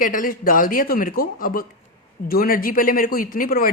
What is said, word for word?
Catalyst डाल दिया। तो मेरे को अब जो एनर्जी पहले मेरे को इतनी प्रोवाइड